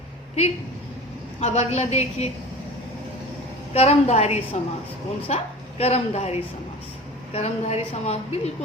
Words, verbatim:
ठीक, अब अगला देखिए, कर्मधारी समास। कौन सा? कर्मधारी समास। कर्मधारी समास बिल्कुल